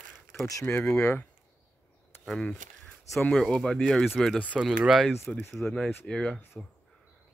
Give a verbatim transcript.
touch me everywhere. And somewhere over there is where the sun will rise, so this is a nice area. So